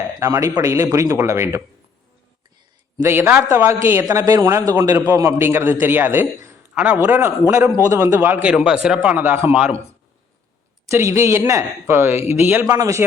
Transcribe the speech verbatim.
நாம் அடிப்படையிலே புரிந்து கொள்ள வேண்டும். இந்த யதார்த்த வாழ்க்கையை எத்தனை பேர் உணர்ந்து கொண்டிருப்போம் அப்படிங்கிறது தெரியாது. ஆனால் உணர உணரும் போது வந்து வாழ்க்கை ரொம்ப சிறப்பானதாக மாறும். சரி, இது என்ன? இப்போ இது இயல்பான விஷயம்.